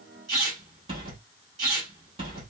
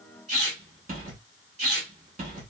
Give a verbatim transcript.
(no speech)